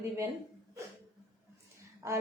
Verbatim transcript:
দিবেন। আর